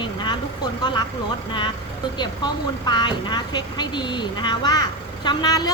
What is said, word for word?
นะคะทุกคนก็รักรถนะคือเก็บข้อมูลไปนะคะเช็คให้ดีนะคะว่าชำนาญเรื่อง